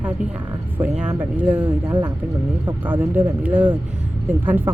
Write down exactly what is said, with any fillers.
ค่ะพี่ขาสวยงามแบบนี้เลยด้านหลังเป็นแบบนี้เก่าๆเดิมๆแบบนี้เลย หนึ่งพัน